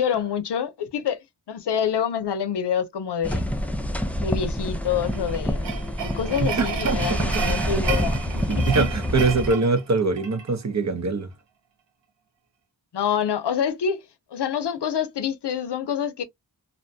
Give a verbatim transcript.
lloro mucho. Es que te, no sé, luego me salen videos como de, de viejitos o de cosas así que me dan mucho lloro. Pero ese problema es tu algoritmo, entonces hay que cambiarlo. No, no, o sea, es que, o sea, no son cosas tristes, son cosas que